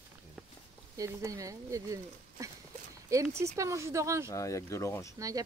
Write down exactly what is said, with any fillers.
Il y a des animaux, il y a des animaux. Et un petit, c'est pas mon jus d'orange. Ah, il n'y a que de l'orange. Non, il y a